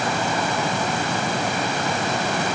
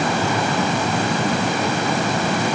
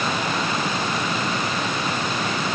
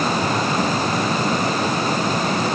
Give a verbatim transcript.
(no speech)